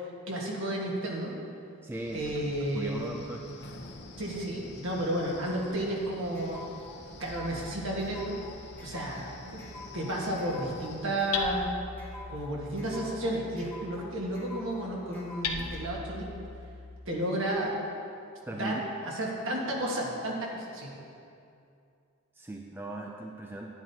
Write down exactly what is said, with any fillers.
clásico de Nintendo. Sí, eh, sí, sí, sí. No, pero bueno, Undertale es como, claro, necesita tener, o sea, te pasa por distintas, como por distintas sensaciones. Y el loco como con, con un teclado ocho bits te logra tan, hacer tanta cosa, tanta cosa, sí. Sí, no, es impresionante.